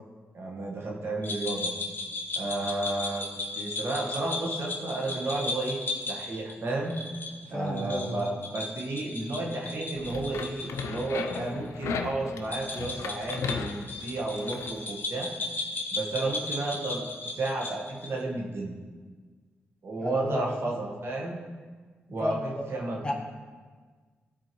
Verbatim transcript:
يعني دخلت علم رياضة. آه كنت بصراحة بصراحة بص يا اسطى، أنا من النوع اللي هو إيه دحيح، فاهم؟ فاهمك آه اه. ب- بس إيه من نوع الدحيح اللي هو إيه اللي هو أنا ممكن أقعد معاك يا اسطى عادي ونذيع ونخرج وبتاع، بس أنا ممكن أفضل ساعة ساعتين كده ألم الدنيا انا وأقدر فاهم أحفظها، فاهم؟ فاهم وأقضي فيها مجهود.